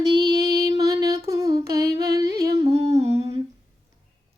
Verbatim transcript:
అదియే మనకు కైవల్యము.